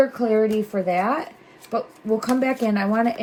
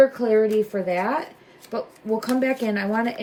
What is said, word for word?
clarity for that, but we'll come back in. I want to